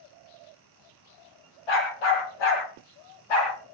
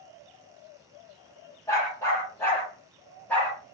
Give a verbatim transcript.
(no speech)